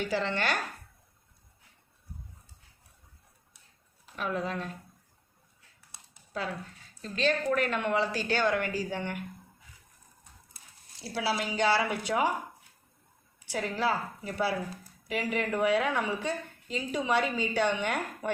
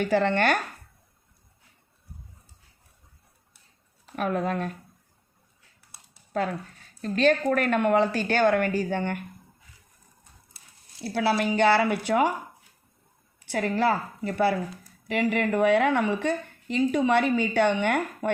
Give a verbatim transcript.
தரேங்க. அவ்வளோதாங்க. பாருங்கள், இப்படியே கூடை நம்ம வளர்த்திட்டே வர வேண்டியது தாங்க. இப்போ நம்ம இங்கே ஆரம்பித்தோம் சரிங்களா. இங்கே பாருங்கள், ரெண்டு ரெண்டு ஒயராக நம்மளுக்கு இன்ட்டு மாதிரி மீட் ஆகுங்க.